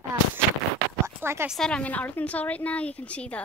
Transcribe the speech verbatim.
Uh, like I said, I'm in Arkansas right now. You can see the